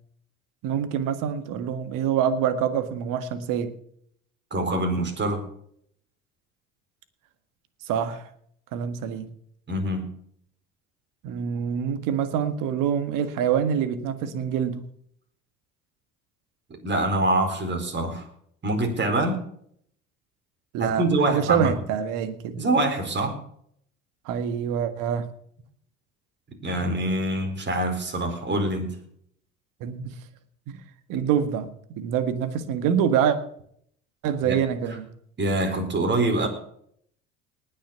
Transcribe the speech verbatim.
ممكن مثلا تقول لهم ايه هو اكبر كوكب في المجموعة الشمسية. كوكب المشتري. صح، كلام سليم. مهم. مم، ممكن مثلا تقول لهم ايه الحيوان اللي بيتنفس من جلده. لا انا ما اعرفش ده الصراحه، ممكن تعبان. هتكون لا، حاجة زواحف شبه عامه. التعبان كده. زواحف صح. ايوه. يعني مش عارف الصراحه، قول لي انت. الضفدع ده بيتنفس من جلده وبيعيط زينا كده. يا كنت قريب أوي.